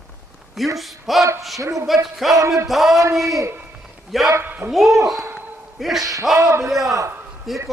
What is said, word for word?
І в спадщину батьками дані, як плуг і шабля, і